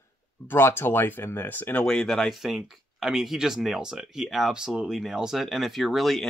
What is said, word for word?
brought to life in this in a way that I think, I mean, he just nails it. He absolutely nails it. And if you're really